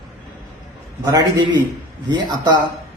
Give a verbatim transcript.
भराडी देवी ही आता